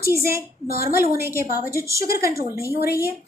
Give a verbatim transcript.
चीज़ें नॉर्मल होने के बावजूद शुगर कंट्रोल नहीं हो रही है,